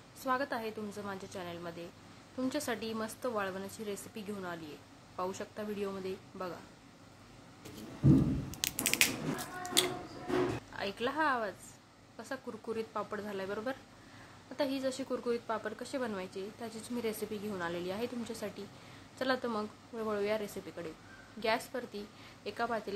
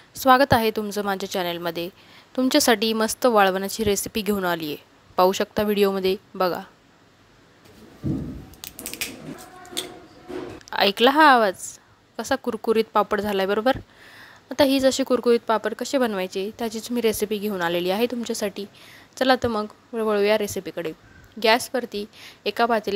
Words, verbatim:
स्वागत आहे तुमचं माझ्या चॅनलमध्ये। तुमच्यासाठी मस्त वाळवणाची रेसिपी घेऊन आली आहे, पाहू शकता व्हिडिओमध्ये बघा। ऐकला हा आवाज कसा कुरकुरीत पापड झालाय बरोबर। आता ही जशी कुरकुरीत पापड कसे बनवायचे त्याचीच मी रेसिपी घेऊन आलेली आहे तुमच्यासाठी। चला तर मग वळूया रेसिपीकडे। गॅसवरती एका पातेल्यात